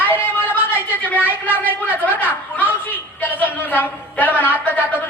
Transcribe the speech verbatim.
काय रे मला बघायचे मी ऐकणार नाही कुणाचं बरं का मावशी त्याला समजून सांग त्याला म्हणा आत्ताच्या आता